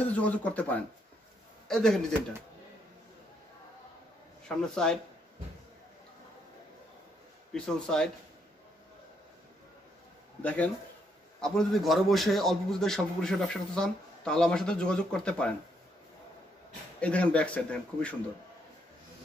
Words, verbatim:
সাথে যোগাযোগ করতে পারেন। এই দেখেন ডিজাইনটা, সামনের সাইড, পিছন সাইড দেখেন। আপনি যদি ঘরে বসে অল্প পুঁজিতে স্বল্প পরিসরে ব্যবসা করতে চান তাহলে আমার সাথে যোগাযোগ করতে পারেন। এই দেখেন ব্যাক সাইড দেখেন, খুবই সুন্দর।